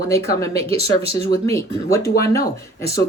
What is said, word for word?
when they come and make, get services with me. What do I know? And so